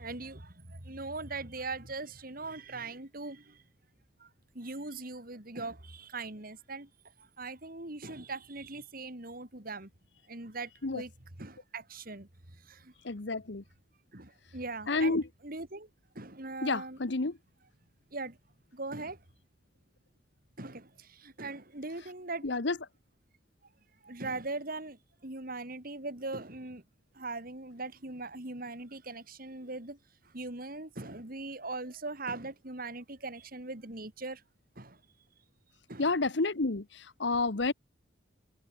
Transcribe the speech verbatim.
and you know that they are just you know trying to use you with your kindness, then I think you should definitely say no to them in that quick Yes, action. exactly. Yeah, and And do you think yeah, um, continue. yeah, go ahead. Okay, and do you think that Yeah, just rather than humanity with the mm having that huma- humanity connection with humans, we also have that humanity connection with nature? yeah, definitely. Uh, when